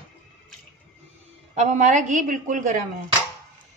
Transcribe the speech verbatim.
अब हमारा घी बिल्कुल गर्म है।